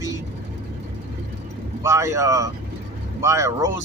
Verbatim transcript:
be by uh by a rose